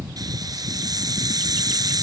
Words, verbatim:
(no speech)